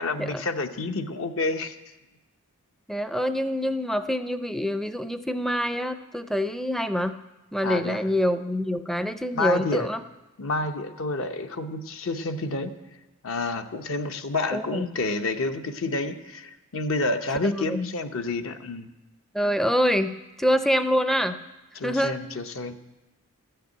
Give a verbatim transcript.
À, mình xem giải trí thì cũng ok. Thế ơ nhưng nhưng mà phim như bị ví dụ như phim Mai á, tôi thấy hay mà. Mà À để thế lại à? nhiều nhiều cái đấy chứ, nhiều Mai ấn thì tượng lại lắm. Mai thì tôi lại không chưa xem phim đấy. À, cũng thấy một số bạn cũng Ồ, kể về cái cái phim đấy, nhưng bây giờ chả biết kiếm xem kiểu gì nữa. Ừm, trời ơi, chưa xem luôn à? chưa xem, chưa xem.